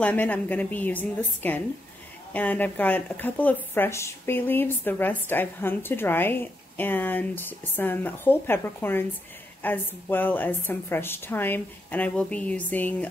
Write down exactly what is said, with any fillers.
Lemon, I'm going to be using the skin. And I've got a couple of fresh bay leaves, the rest I've hung to dry, and some whole peppercorns as well as some fresh thyme, and I will be using